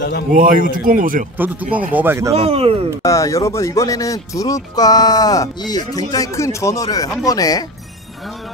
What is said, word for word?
와 이거 두꺼운 거 보세요. 저도 두꺼운 거 먹어봐야겠다. 자 여러분 이번에는 두릅과 이 굉장히 큰 전어를 한 번에